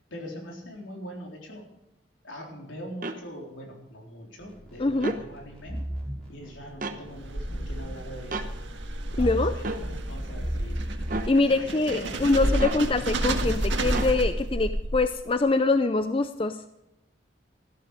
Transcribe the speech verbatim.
Pero se me hace muy bueno. De hecho, ah, veo mucho, bueno, no mucho, de todo Ujú. tipo de anime. Y es raro, no tengo amigos con quien hablar de, ¿No? de estas cosas. Y Y mire que uno suele juntarse con gente que, de- que tiene pues más o menos los mismos gustos.